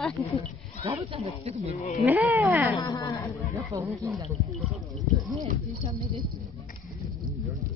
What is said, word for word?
ガブちゃんが来てくれる。ねえ。やっぱ大きいんだね。ねえ、小さめですね。